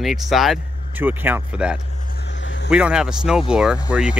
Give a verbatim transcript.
on each side to account for that. We don't have a snowblower where you can